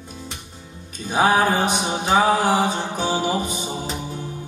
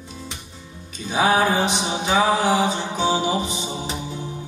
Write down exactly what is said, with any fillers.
기다려서 달라질 건 없어.